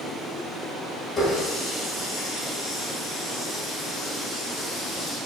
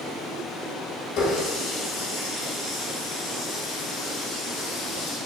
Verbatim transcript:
(no speech)